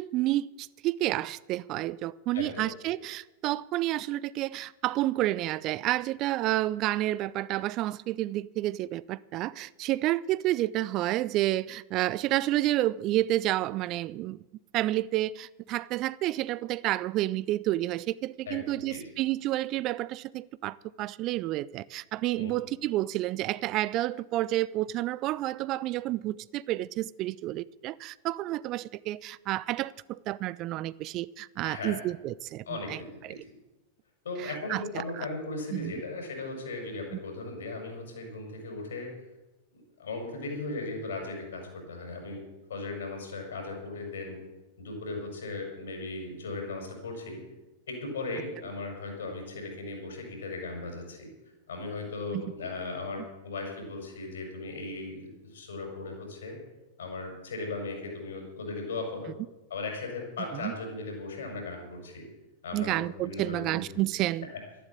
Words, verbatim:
নিচ থেকে আসতে হয়। যখনই হ্যাঁ, হ্যাঁ। আসে তখনই আসলে ওটাকে আপন করে নেয়া যায়। আর যেটা আ গানের ব্যাপারটা বা সংস্কৃতির দিক থেকে যে ব্যাপারটা, সেটার ক্ষেত্রে যেটা হয় যে আ সেটা আসলে যে ইয়েতে যাওয়া মানে উম ফ্যামিলিতে থাকতে, থাকতে সেটার প্রতি একটা আগ্রহ এমনিতেই তৈরি হয়। সেক্ষেত্রে হ্যাঁ, কিন্তু ওই যে জি, জি। স্পিরিচুয়ালিটি র ব্যাপারটার সাথে একটু পার্থক্য আসলেই রয়ে যায়। আপনি ব হুম, ঠিকই বলছিলেন যে একটা অ্যাডাল্ট পর্যায়ে পৌঁছানোর পর হয়তোবা আপনি যখন বুঝতে পেরেছেন স্পিরিচুয়ালিটি টা, তখন হয়তোবা সেটাকে আ অ্যাডপ্ট করতে আপনার জন্য অনেক বেশি আ হ্যাঁ, ইজি হয়েছে। অনেক ইজি। একেবারেই। জি। তো এখন আচ্ছা আমার আ কারেন্ট পরিস্থিতি হুম, যেটা, সেটা হচ্ছে যদি আপনাকে উদাহরণ দেই, আমি হচ্ছে ঘুম থেকে উঠে উম আমার উঠতে দেরি হয়ে যায় যেহেতু রাত জেগে কাজ করতে হয়। আমি ফজরের নামাজটা কাজা পড়ে দেন দুপুরে হচ্ছে মেবি জোহরের নামাজটা পড়ছি। একটু পরেই আচ্ছা। আমার হয়তো আমি ছেলেকে নিয়ে বসে গিটারে গান বাজাচ্ছি। আমি হয়তো আ আমার ওয়াইফকে বলছি যে, "তুমি এই, এই সূরা পড়ে হচ্ছে আমার ছেলে বা মেয়েকে তুমি ও ওদেরকে দোয়া করো।" হুম, আবার একসাথে হুম, পাঁচ হুম। চার জন মিলে বসে আমরা গান করছি। আমরা গান বিভিন্ন করছেন বা গান ধরনের শুনছেন।